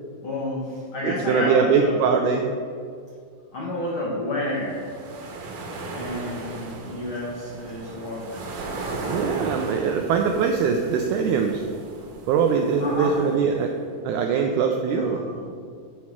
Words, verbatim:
Well, I It's guess I gonna be a got big party. I'm gonna look up where in U S it is more. Yeah, but find the places, the stadiums. Probably there's, there's gonna be a, a, a game close to you.